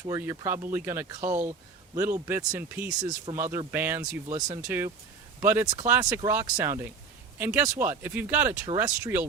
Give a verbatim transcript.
where you're probably going to cull little bits and pieces from other bands you've listened to, but it's classic rock sounding. And guess what? If you've got a terrestrial